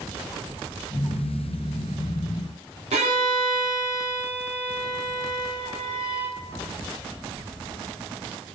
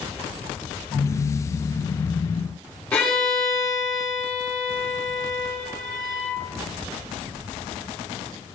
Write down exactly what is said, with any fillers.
(no speech)